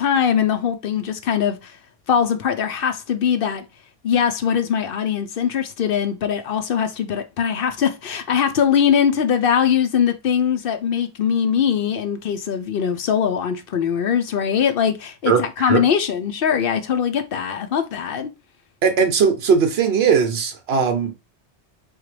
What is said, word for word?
time and the whole thing just kind of falls apart. There has to be that, yes, what is my audience interested in, but it also has to, but, but I have to, I have to lean into the values and the things that make me, me in case of, you know, solo entrepreneurs, right? Like it's sure, that combination. Sure. sure. Yeah, I totally get that. I love that. And, and so, so the thing is, um,